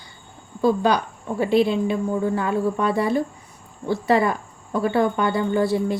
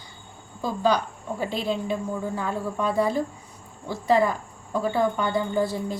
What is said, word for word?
పుబ్బ ఒకటి రెండు మూడు నాలుగు పాదాలు. ఉత్తర ఒకటవ పాదంలో జన్మించిన